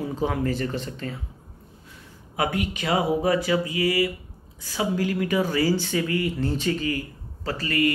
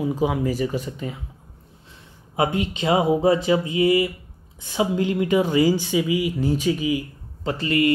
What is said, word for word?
उनको हम मेजर कर सकते हैं। अभी क्या होगा जब ये सब मिलीमीटर रेंज से भी नीचे की पतली